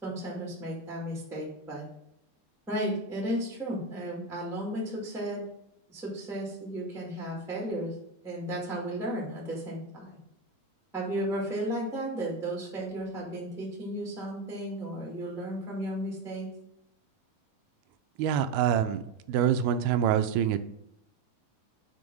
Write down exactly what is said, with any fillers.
sometimes make that mistake. But right, it is true. Um, along with success, success, you can have failures, and that's how we learn at the same time. Have you ever felt like that? That those failures have been teaching you something, or you learn from your mistakes? Yeah, um, there was one time where I was doing a